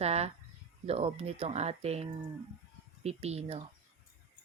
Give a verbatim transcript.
sa loob nitong ating pipino.